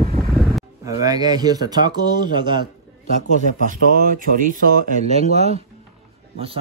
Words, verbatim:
Alright guys, here's the tacos. I got tacos de pastor, chorizo, and lengua.